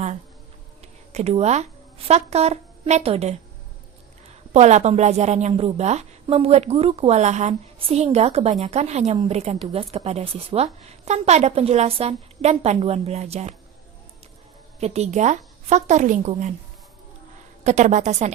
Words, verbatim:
Kedua, faktor metode. Pola pembelajaran yang berubah membuat guru kewalahan sehingga kebanyakan hanya memberikan tugas kepada siswa tanpa ada penjelasan dan panduan belajar. Ketiga, faktor lingkungan. Keterbatasan